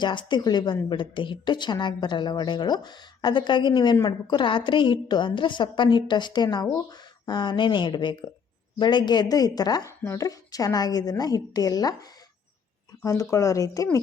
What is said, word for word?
ಜಾಸ್ತಿ ಹುಳಿ ಬಂದುಬಿಡುತ್ತೆ, ಹಿಟ್ಟು ಚೆನ್ನಾಗಿ ಬರಲ್ಲ ವಡೆಗಳು. ಅದಕ್ಕಾಗಿ ನೀವೇನು ಮಾಡಬೇಕು, ರಾತ್ರಿ ಹಿಟ್ಟು ಅಂದರೆ ಸಪ್ಪನ ಹಿಟ್ಟು ಅಷ್ಟೇ ನಾವು ನೆನೆ ಇಡಬೇಕು. ಬೆಳಗ್ಗೆ ಎದ್ದು ಈ ಥರ ನೋಡಿರಿ ಚೆನ್ನಾಗಿ ಇದನ್ನು ಹಿಟ್ಟು ಎಲ್ಲ ಹೊಂದ್ಕೊಳ್ಳೋ ರೀತಿ ಮಿಕ್ಸ್